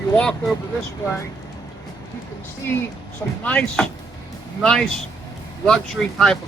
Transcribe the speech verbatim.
you walk over this way, you can see some nice, nice luxury type of